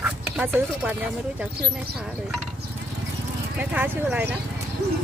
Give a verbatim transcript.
มาซื้อทุกวันยังไม่รู้จักชื่อแม่ค้าเลยแม่ค้าชื่ออะไรนะ